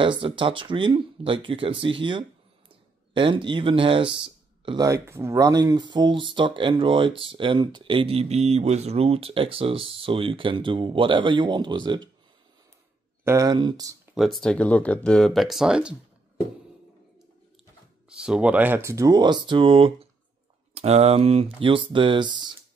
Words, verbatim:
has the touchscreen, like you can see here, and even has like running full stock Android and A D B with root access, so you can do whatever you want with it. And let's take a look at the backside. So what I had to do was to um, use this